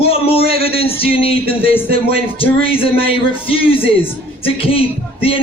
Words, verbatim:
What more evidence do you need than this than when Theresa May refuses to keep the